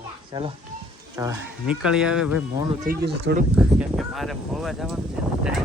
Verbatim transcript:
ચાલો તો નીકળી આવે ભાઈ, મોડું થઈ ગયું છે થોડુંક, કેમ કે મારે મોવા જવાનું છે.